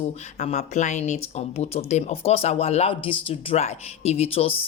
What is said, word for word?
I'm applying it on both of them. Of course, I will allow this to dry. If it was